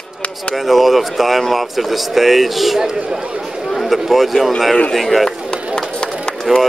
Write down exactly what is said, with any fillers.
Spend a lot of time after the stage, on the podium and everything. I, it was